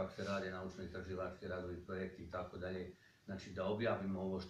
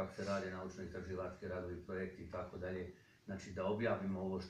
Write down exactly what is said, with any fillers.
kako se rade naučno-istraživački radovi, projekti i tako dalje. Znači da objavimo ovo što